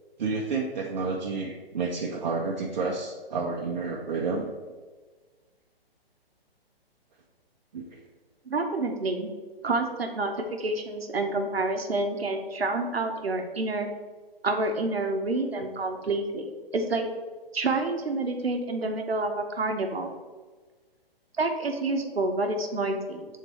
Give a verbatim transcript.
Do you think technology makes it harder to trust our inner rhythm? Definitely. Constant notifications and comparison can drown out your inner our inner rhythm completely. It's like trying to meditate in the middle of a carnival. Tech is useful, but it's noisy.